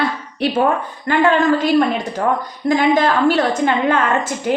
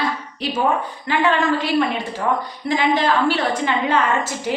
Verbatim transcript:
இப்போது நண்டெல்லாம் நம்ம க்ளீன் பண்ணி எடுத்துட்டோம். இந்த நண்டை அம்மியில் வச்சு நல்லா அரைச்சிட்டு